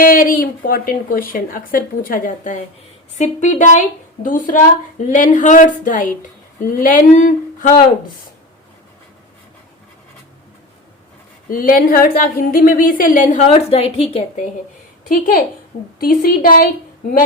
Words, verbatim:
Very important question अक्सर पूछा जाता है। सिप्पी डाइट, दूसरा लेनहर्ड्स डाइट, लेनहर्ड्स लेनहर्ड्स आप हिंदी में भी इसे लेनहर्ड्स डाइट ही कहते हैं, ठीक है। तीसरी डाइट